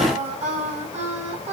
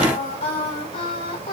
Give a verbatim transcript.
(no speech)